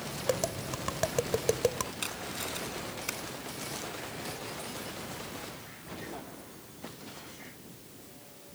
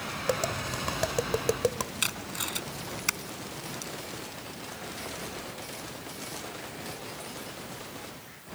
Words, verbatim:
(no speech)